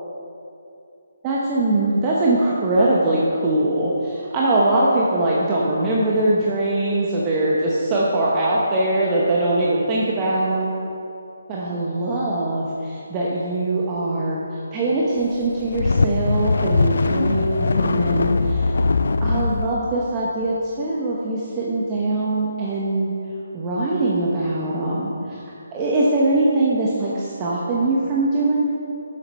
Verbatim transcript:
That's in that's incredibly cool. I know a lotta people, like, don't remember their dreams, or they're just so far out there that they don't even think about 'em. But I love that you are paying attention to yourself and your dreams, and then I love this idea too of you sitting down and writing about 'em. I is there anything that's, like, stopping you from doing